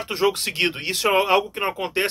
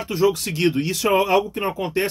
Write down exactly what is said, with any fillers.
jogo seguido. Isso é algo que não acontece